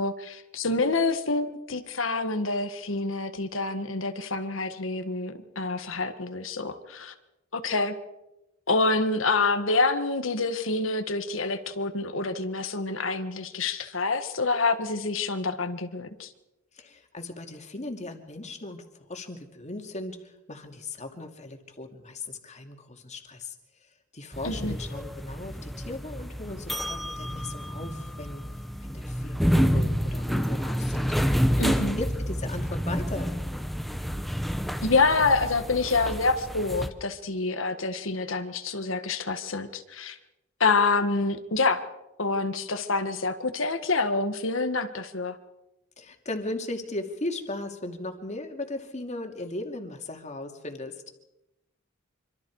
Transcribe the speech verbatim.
Zumindest die zahmen Delfine, die dann in der Gefangenheit leben, äh, verhalten sich so. Okay. Und, äh, werden die Delfine durch die Elektroden oder die Messungen eigentlich gestresst oder haben sie sich schon daran gewöhnt? Also bei Delfinen, die an Menschen und Forschung gewöhnt sind, machen die Saugnapfelektroden meistens keinen großen Stress. Die Forschenden Mhm. schauen genau auf die Tiere und hören sofort mit der Messung auf, wenn ein Delfin Unruhe oder Unordnung zeigt. Mhm. Hilft dir diese Antwort weiter? Ja, da bin ich ja sehr froh, dass die, äh, Delfine da nicht so sehr gestresst sind. Ähm, ja, und das war eine sehr gute Erklärung. Vielen Dank dafür. Dann wünsche ich dir viel Spaß, wenn du noch mehr über Delfine und ihr Leben im Wasser herausfindest.